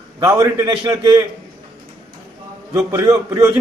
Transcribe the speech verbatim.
गांवर international के जो प्रयोजन